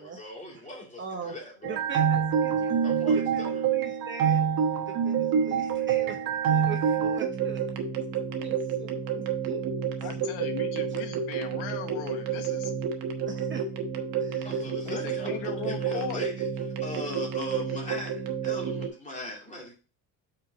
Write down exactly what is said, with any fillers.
Only one of us um, can do that. Defendants, could you, defendants, please stand? Defendants, please stand. I tell you, we just we just being railroaded. This is this is finger roll boy. Uh, uh, my aunt, elder, my aunt, my